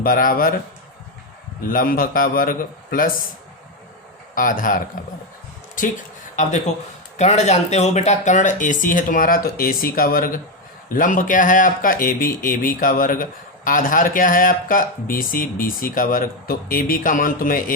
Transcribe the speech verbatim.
बराबर लंब का वर्ग प्लस आधार का वर्ग। ठीक, अब देखो कर्ण जानते हो बेटा, कर्ण एसी है तुम्हारा तो एसी का वर्ग, लंब क्या है आपका ए बी, ए बी का वर्ग, आधार क्या है आपका बी सी, बी सी का वर्ग। तो ए बी का मान तुम्हें